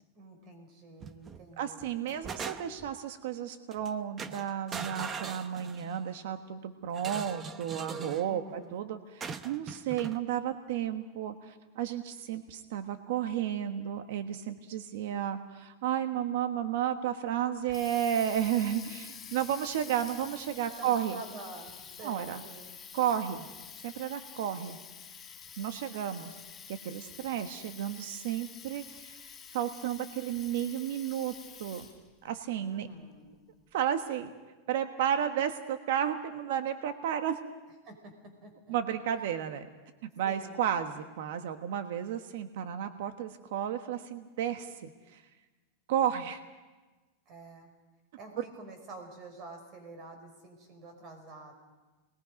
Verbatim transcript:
Entendi, Assim, entendi. mesmo se eu deixasse as coisas prontas já para amanhã, deixar tudo pronto, a roupa, tudo, não sei, não dava tempo. A gente sempre estava correndo. Ele sempre dizia: "Ai, mamã, mamã, tua frase é não vamos chegar, não vamos chegar, Vamos corre". acabar. Não, Sei, era sei. corre, sempre era corre. Não chegamos. E aquele estresse, chegando sempre faltando aquele meio minuto. Assim, ne- Uhum. fala assim: prepara, desce do carro que não dá nem para parar. Uma brincadeira, né? Mas Sim, quase, quase. Alguma vez, assim, parar na porta da escola e falar assim: desce, corre. é. É ruim começar o dia já acelerado e se sentindo atrasado.